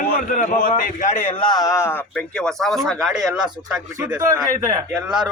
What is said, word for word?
ಮೂವತ್ತೈದು ಗಾಡಿ ಎಲ್ಲ ಬೆಂಕಿ ಹೊಸ ಹೊಸ ಗಾಡಿ ಎಲ್ಲ ಸುಟ್ಟಾಕ್ಬಿಟ್ಟಿದೆ ಎಲ್ಲಾರು